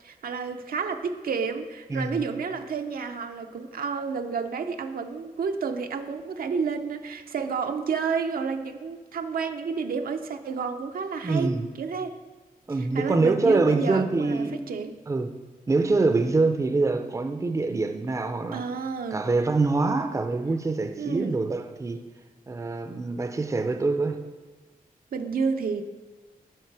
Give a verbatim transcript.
Hoặc là khá là tiết kiệm. Rồi ví dụ Ừm. nếu là thuê nhà hoặc là cũng, ơ, gần gần đấy thì ông vẫn cuối tuần thì ông cũng có thể đi lên, ơ, Sài Gòn ông chơi, hoặc là những tham quan những cái địa điểm ở Sài Gòn cũng khá là hay, Ừm. kiểu thế. Ừm, nếu Thành ra còn nếu Bình chơi Dương ở bây Bình giờ Dương cũng là thì phát triển. ừ, nếu chơi ở Bình Dương thì bây giờ có những cái địa điểm nào hoặc là cả Ờ. về văn hóa, cả về vui chơi giải trí Ừm. nổi bật thì, ờ, ừm, bà chia sẻ với tôi với. Bình Dương thì